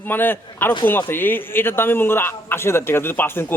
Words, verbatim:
মানে আরো কম আছে, এই এটার দামই মনে করো আশি হাজার টাকা, যদি পার্সেন্ট কম